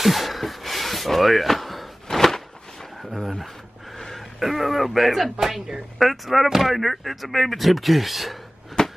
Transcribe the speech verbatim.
Oh yeah. And then another baby. That's a binder. It's not a binder. It's a baby tip case.